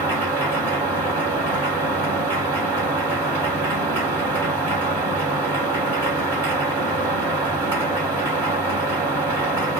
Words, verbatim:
(no speech)